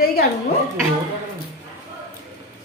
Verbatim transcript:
Đây gần nữa.